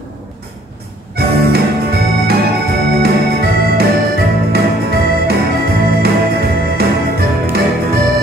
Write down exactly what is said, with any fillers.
(no speech)